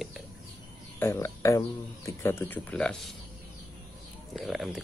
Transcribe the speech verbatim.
L M tiga tujuh belas L M